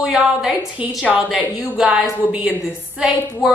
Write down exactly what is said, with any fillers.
y'all, they teach y'all that you guys will be in this safe world.